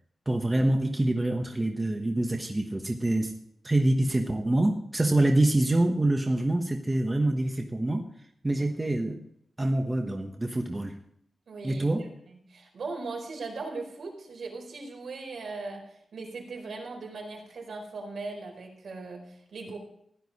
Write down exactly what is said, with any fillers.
pour vraiment équilibrer entre les deux, les deux activités. C'était très difficile pour moi, que ce soit la décision ou le changement, c'était vraiment difficile pour moi, mais j'étais euh, amoureux donc, de football. Et Oui, c'est toi? vrai. Bon, moi aussi j'adore le foot. J'ai aussi joué, euh, mais c'était vraiment de manière très informelle avec euh, Lego.